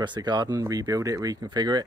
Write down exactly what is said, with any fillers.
across the garden, rebuild it, reconfigure it.